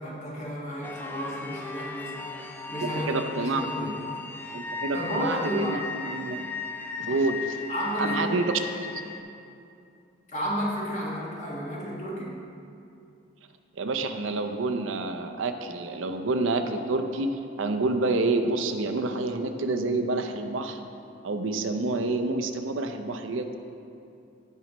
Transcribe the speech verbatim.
كده اقتنعت انت كده اقتنعت ان قول. انا عارف ان انت عندك فكرة عن الأكل التركي؟ يا باشا احنا لو قلنا اكل لو قلنا اكل تركي هنقول بقى ايه. بص بيعملوا حاجه هناك كده زي بلح البحر، او بيسموها ايه، هم بيسموها بلح البحر دي.